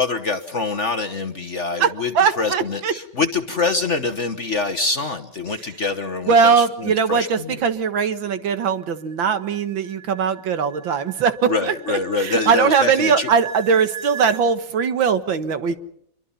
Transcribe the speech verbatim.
brother got thrown out of M B I with the president with the president of M B I's son. They went together and were best Well, you friends know what? Just freshman year. because you're raised in a good home does not mean that you come out good all the time. So Right, right, right. That, I that don't was have back in any. the. Ch- I, I- there is still that whole free will thing that we